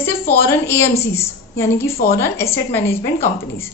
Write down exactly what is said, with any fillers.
जैसे foreign A M seize यानी कि फॉरेन एसेट मैनेजमेंट कंपनीज,